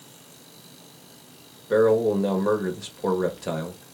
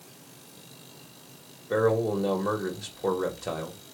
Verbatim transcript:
Beryl will now murder this poor reptile.